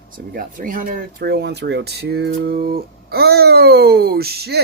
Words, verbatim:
So we got three hundred, three oh one, three oh two. Oh, shit!